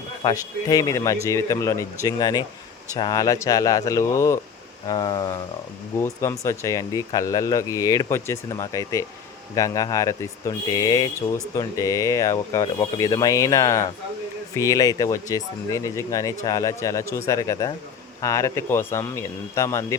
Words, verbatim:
First time ఇది మా జీవితంలో నిజంగానే చాలా చాలా అసలు గూస్ బంప్స్ వచ్చాయండి. కళ్ళల్లోకి ఏడుపు వచ్చేసింది మాకైతే గంగా హారతి ఇస్తుంటే చూస్తుంటే ఒక ఒక విధమైన ఫీల్ అయితే వచ్చేసింది. నిజంగానే చాలా చాలా చూసారు కదా, హారతి కోసం ఎంతమంది